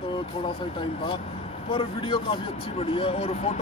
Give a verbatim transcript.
थोड़ा सा ही टाइम था, पर वीडियो काफ़ी अच्छी बनी है और फोटो